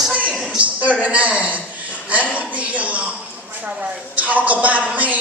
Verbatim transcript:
Psalms thirty-nine. I won't be here long. Talk about man.